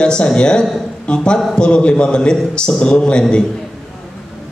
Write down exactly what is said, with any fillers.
Biasanya empat puluh lima menit sebelum landing.